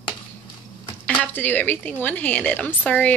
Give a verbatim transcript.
I have to do everything one-handed. I'm sorry.